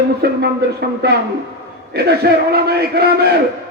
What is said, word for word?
মুসলমানদের সন্তান, এদেশের উলামায়ে কেরামের